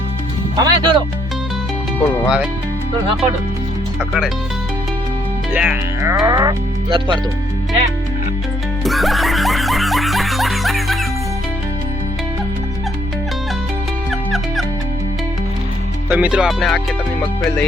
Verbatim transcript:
અમે થોડો કોણ આવે તો હકડો હકડે લે નત પડતો હે તો મિત્રો આપણે આ ખેતરની મગફળી લઈ